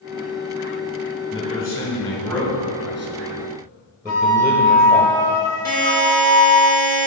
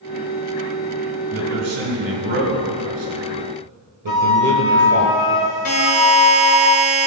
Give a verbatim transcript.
that they're singing a growth capacity. Let them live in their fall.